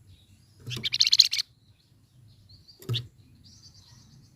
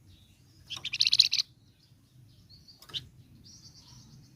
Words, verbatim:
(no speech)